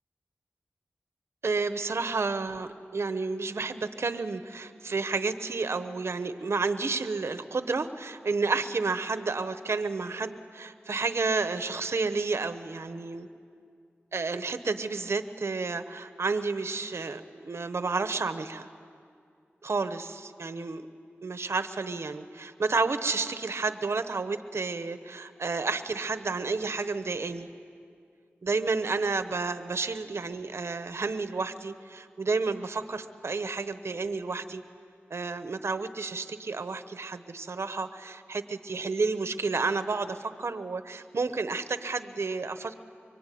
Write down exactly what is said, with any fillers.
آآ بصراحة يعني مش باحب أتكلّم في حاجاتي أو يعني ما عنديش ال القدرة إن أحكي مع حد أو أتكلّم مع حد في حاجة شخصية ليّا أوي، يعني آآ الحتّة دي بالذات آه، عندي مش ما ما باعرفش أعملها خالص، يعني م مش عارفة ليه يعني، ما اتعوّدتش أشتكي لحد ولا اتعوّدت آآ أحكي لحد عن أي حاجة مضايقاني. دايمًا أنا ب باشيل يعني آآ هَمّي لوحدي، ودايمًا بافكّر في أي حاجة مضايقاني لوحدي، آآ ما اتعودتش أشتكي أو أحكي لحد بصراحة حتّة يحل لي مشكلة، أنا باقعد أفكّر وممكن أحتاج حد أفضفض